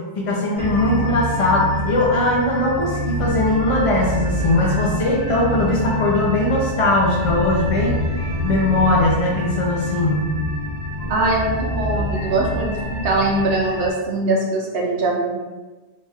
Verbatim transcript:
fica sempre muito embaçado. Eu ainda não consegui fazer nenhuma dessas assim, mas você então, pelo visto, acordou bem nostálgica hoje, bem memórias, né, pensando assim. Ah, é muito bom, eu gosto muito de ficar lembrando assim das coisas que a gente já viu.